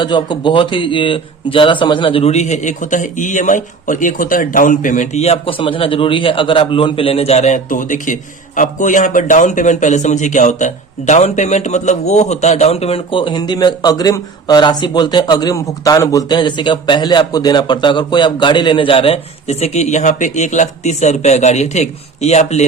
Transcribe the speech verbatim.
जो आपको बहुत ही ज्यादा समझना जरूरी है, एक होता है ईएमआई और एक होता है डाउन पेमेंट। ये आपको समझना जरूरी है अगर आप लोन पे लेने जा रहे हैं तो। देखिए आपको यहाँ पर डाउन पेमेंट पहले समझिए क्या होता है। डाउन पेमेंट मतलब वो होता है, डाउन पेमेंट को हिंदी में अग्रिम राशि बोलते हैं, अग्रिम भुगतान बोलते हैं। जैसे कि पहले आपको देना पड़ता है। अगर कोई आप गाड़ी लेने जा रहे हैं, जैसे कि यहाँ पे एक लाख तीस हजार रुपया गाड़ी है, ठीक, ये आप ले